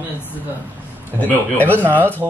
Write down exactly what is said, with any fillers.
没有资格。我没有，没有。哎，不是哪个头？